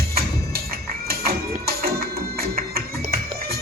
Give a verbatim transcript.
(no speech)